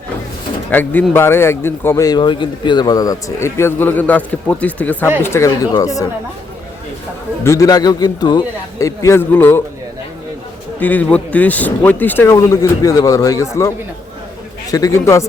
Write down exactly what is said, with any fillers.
একদিন বাড়ে একদিন কমে এইভাবে কিন্তু পেঁয়াজের বাজার যাচ্ছে। এই পেঁয়াজগুলো কিন্তু আজকে পঁচিশ থেকে ছাব্বিশ টাকা বিক্রি করা হচ্ছে। দুই দিন আগেও কিন্তু এই পেঁয়াজগুলো তিরিশ বত্রিশ পঁয়ত্রিশ টাকা পর্যন্ত কিন্তু পেঁয়াজের বাজার হয়ে গেছিলো, সেটা কিন্তু আজকে